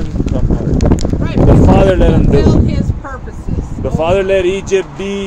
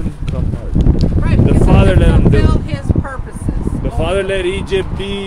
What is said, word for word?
The Father let him do it. The Father let Egypt be